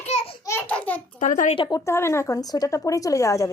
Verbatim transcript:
তাহলে তাহলে এটা পড়তে হবে না, এখন সোয়েটারটা পরেই চলে যাওয়া যাবে।